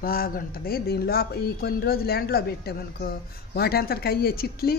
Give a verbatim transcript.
బాగుంటుంది. దీనిలో ఈ కొన్ని రోజులు ఎండలో పెట్టామనుకో వాటి అంతటికి అయ్యే చిట్లి